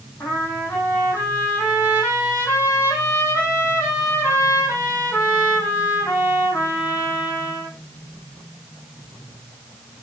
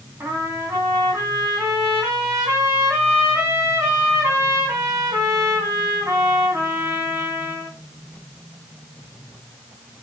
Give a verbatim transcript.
(no speech)